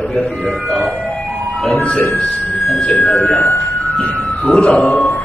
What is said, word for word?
比较比较高，很省时，很省热量。古早